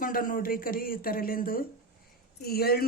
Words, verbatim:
ನೋಡ್ರಿ ಕರಿ ಈ ತರ ಲೆಂದು ಈ ಎಳ್ಳು